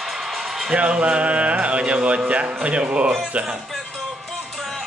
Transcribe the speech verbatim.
Ya Allah, ohnya bocah, ohnya bocah.